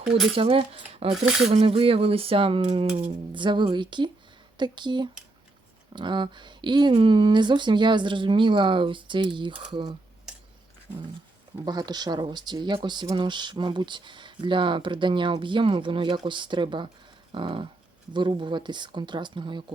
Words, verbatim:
ходить, але трохи вони виявилися завеликі такі. І не зовсім я зрозуміла ось цей їх багатошаровості. Якось воно ж, мабуть, для придання об'єму, воно якось треба вирубувати з контрастного якогось.